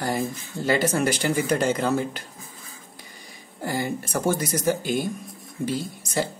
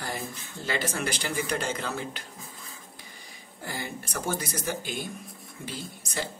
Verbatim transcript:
and let us understand with the diagram it. And suppose this is the A, B,